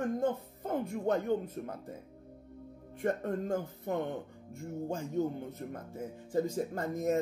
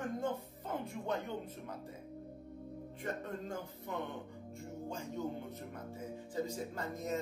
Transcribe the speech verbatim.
un enfant du royaume ce matin. Tu es un enfant du royaume ce matin. C'est de cette manière